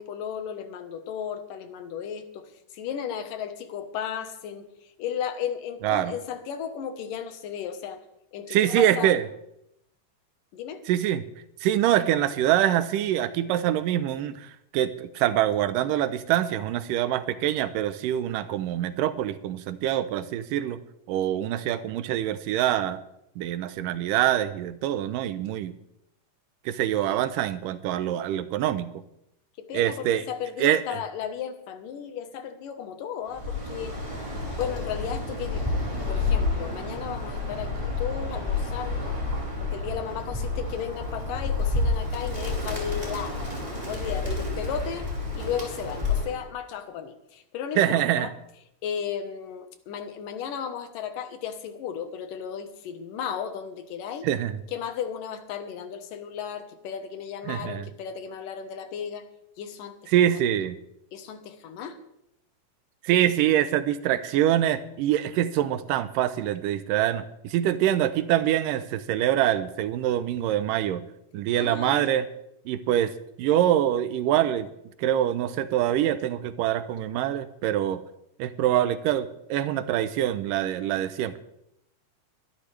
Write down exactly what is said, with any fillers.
pololo, les mando torta, les mando esto, si vienen a dejar al chico, pasen. En, la, en, en, claro. en Santiago como que ya no se ve, o sea... Entre sí, sí, es a... que... Dime. Sí, sí. Sí, no, es que en las ciudades así, aquí pasa lo mismo, un, que salvaguardando las distancias, una ciudad más pequeña, pero sí una como metrópolis, como Santiago, por así decirlo, o una ciudad con mucha diversidad de nacionalidades y de todo, ¿no? Y muy, qué sé yo, avanza en cuanto a lo, a lo económico. Qué pena, este, porque se ha perdido eh, hasta la vida en familia, se ha perdido como todo, ¿eh? Porque, bueno, en realidad esto que, por ejemplo, mañana vamos a estar aquí todos almorzando, porque el día de la mamá consiste en que vengan para acá y cocinan acá y me dejan la, olvídate, los pelotes y luego se van, o sea, más trabajo para mí. Pero no importa, eh, ma mañana vamos a estar acá y te aseguro, pero te lo doy firmado, donde queráis, que más de una va a estar mirando el celular, que espérate que me llamaron, que espérate que me hablaron de la pega, y eso antes sí, jamás. Sí. Eso antes jamás. Sí, sí, esas distracciones, y es que somos tan fáciles de distraernos. Y sí te entiendo, aquí también es, se celebra el segundo domingo de mayo, el Día de la Madre, y pues yo igual creo, no sé todavía, tengo que cuadrar con mi madre, pero es probable que es una tradición la de, la de siempre.